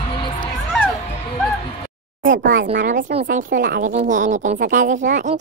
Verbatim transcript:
Pause, man. Obviously, thank you. I didn't hear anything. So, guys, if you're interested.